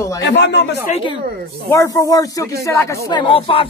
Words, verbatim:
Like, if I'm not mistaken, word for word, Silky said I could slam all five.